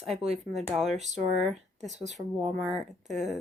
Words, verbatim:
I believe from the dollar store. This was from Walmart. The